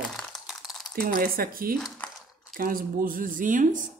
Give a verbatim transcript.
Tenho essa aqui, que é uns buzozinhos.